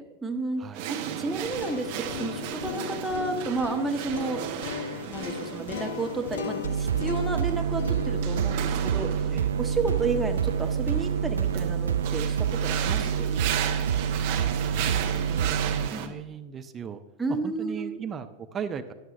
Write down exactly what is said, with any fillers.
うん、なんかはい。ちなみになんですけど、その職場の方と、まあ、あんまりその、なんでしょう、その連絡を取ったり、まあ、必要な連絡は取ってると思うんですけど、ええ。お仕事以外のちょっと遊びに行ったりみたいなのってしたことあります？ないんですよ。うーま、ほんとん。に今こう海外から